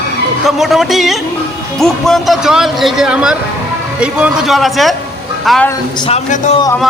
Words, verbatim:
তো মোটামুটি বুক পর্যন্ত জল, এই যে আমার এই পর্যন্ত জল আছে। আর সামনে তো আমার